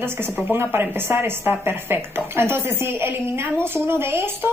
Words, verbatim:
que se proponga para empezar está perfecto. Entonces, si eliminamos uno de estos,